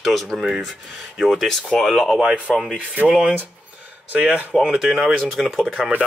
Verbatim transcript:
does remove your disc quite a lot away from the fuel lines. So yeah, what I'm going to do now is I'm just going to put the camera down